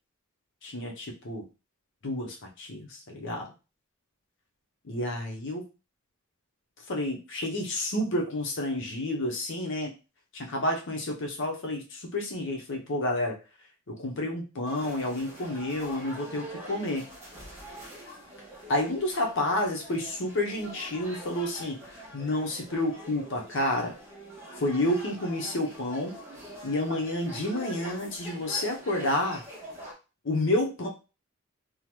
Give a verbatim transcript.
tinha tipo duas fatias, tá ligado? E aí eu falei, cheguei super constrangido, assim, né? Tinha acabado de conhecer o pessoal, eu falei, super sem jeito. Falei, pô, galera, eu comprei um pão e alguém comeu, eu não vou ter o que comer. Aí um dos rapazes foi super gentil e falou assim, não se preocupa, cara. Foi eu quem comi seu pão e amanhã de manhã, antes de você acordar, o meu pão...